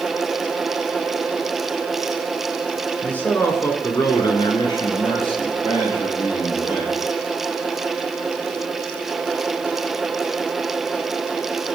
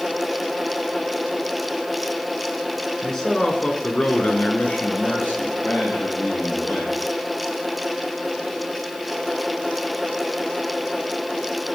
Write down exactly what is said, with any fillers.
They set off up the road on their mission of mercy, badgers leading the way.